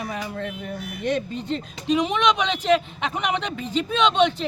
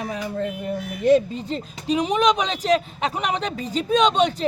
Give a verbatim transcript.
ইয়ে বিজে তৃণমূলও বলেছে, এখন আমাদের বিজেপিও বলছে